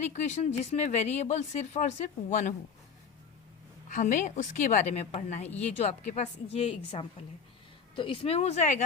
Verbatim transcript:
Equation जिसमें variable सिर्फ और सिर्फ वन हो, हमें उसके बारे में पढ़ना है। ये जो आपके पास ये एग्जाम्पल है, तो इसमें हो जाएगा